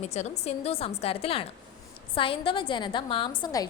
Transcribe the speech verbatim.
നിർമ്മിച്ചതും സിന്ധു സംസ്കാരത്തിലാണ്. സൈന്ധവ ജനത മാംസം കഴിച്ചു